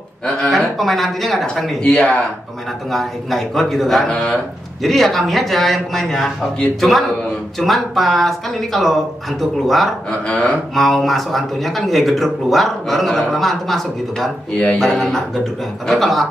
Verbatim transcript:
Uh-uh. Kan pemain hantunya nggak datang nih. Iya. Pemain hantu nggak nggak ikut gitu kan. Uh-uh. Jadi ya kami aja yang pemainnya. Oh gitu. Cuman cuman pas kan ini kalau hantu keluar, uh-uh. mau masuk hantunya kan ya gedruk keluar, uh-uh. baru nggak berapa lama hantu masuk gitu kan. Iya iya. Barengan iya. gedruknya. Tapi uh-uh. kalau